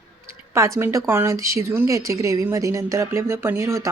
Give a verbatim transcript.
पाच मिनटं कॉर्न शिजवून घ्यायचे ग्रेव्हीमध्ये. नंतर आपले पनीर होता